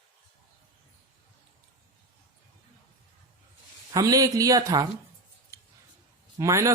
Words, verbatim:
हमने एक लिया था माइनस